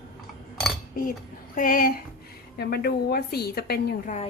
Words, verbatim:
ปิดโอเคเดี๋ยวมาดูว่าสีจะเป็นอย่างไร